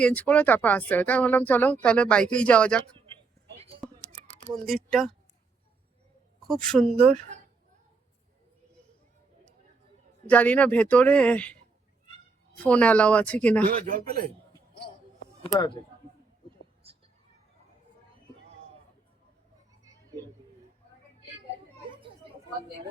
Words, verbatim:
Change করে তারপর আসতে হবে। তাই বললাম চলো তাহলে বাইকেই যাওয়া যাক। মন্দিরটা খুব সুন্দর, জানি না ভেতরে ফোন অ্যালাউ আছে কিনা।